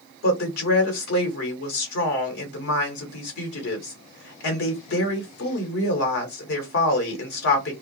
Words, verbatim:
But the dread of slavery was strong in the minds of these fugitives, and they very fully realized their folly in stopping